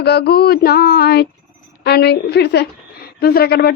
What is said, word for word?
Good night. And फिर से दूसरा कट